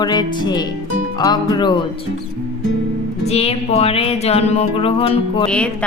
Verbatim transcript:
করেছে অগ্রজ। যে পরে জন্মগ্রহণ করে